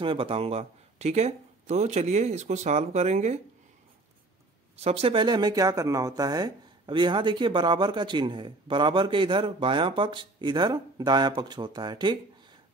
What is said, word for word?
मैं बताऊंगा। ठीक है, तो चलिए इसको सॉल्व करेंगे। सबसे पहले हमें क्या करना होता है, अब यहाँ देखिए बराबर का चिन्ह है, बराबर के इधर बायां पक्ष, इधर दायां पक्ष होता है। ठीक,